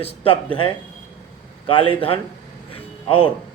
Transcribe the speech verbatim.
स्तब्ध है, काले धन और